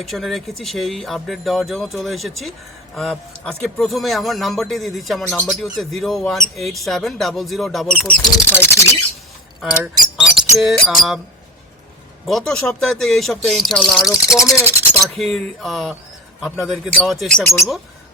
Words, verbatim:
সেকশনে রেখেছি, সেই আপডেট দেওয়ার জন্য চলে এসেছি। আজকে প্রথমে আমার নাম্বারটি দিয়ে দিচ্ছি। আমার নাম্বারটি হচ্ছে zero one eight seven double zero double four two five three. আর আজকে গত সপ্তাহে থেকে এই সপ্তাহে ইনশাআল্লাহ আরও কমে পাখির আপনাদেরকে দেওয়ার চেষ্টা করব।